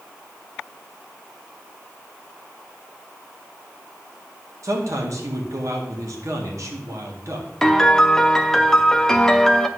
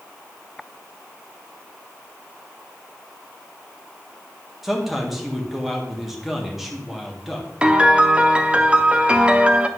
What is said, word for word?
Sometimes he would go out with his gun and shoot wild duck.